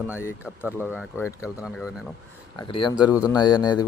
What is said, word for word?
ఉన్నాయి ఖత్తర్లో కువైట్కి వెళ్తున్నాను కదా నేను. అక్కడ ఏం జరుగుతున్నాయి అనేది